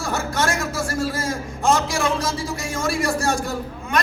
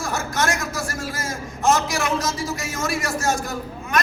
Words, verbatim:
हर कार्यकर्ता से मिल रहे हैं। आपके राहुल गांधी तो कहीं और ही व्यस्त है आजकल।